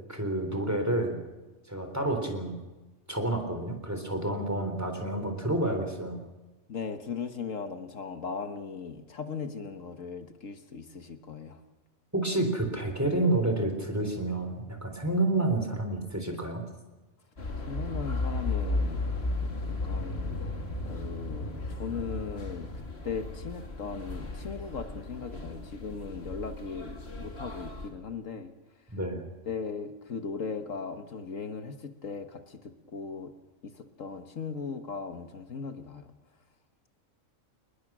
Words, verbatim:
그 노래를 제가 따로 지금 적어놨거든요. 그래서 저도 한번 나중에 한번 들어봐야겠어요. 네, 들으시면 엄청 마음이 차분해지는 거를 느낄 수 있으실 거예요. 혹시 그 백예린 노래를 들으시면 약간 생각나는 사람이 있으실까요? 생각나는 사람은 약간 어, 저는 그때 친했던 친구가 좀 생각이 나요. 지금은 연락이 못하고 있기는 한데 네. 그때 그 노래가 엄청 유행을 했을 때 같이 듣고 있었던 친구가 엄청 생각이 나요.